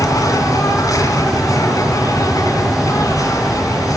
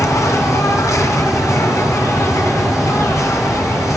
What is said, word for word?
(no speech)